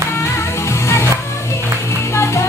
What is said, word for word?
(no speech)